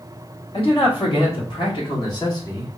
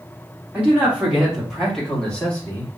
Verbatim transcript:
I do not forget the practical necessity